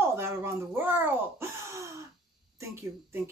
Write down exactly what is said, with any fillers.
all that around the world. Thank you. Thank you.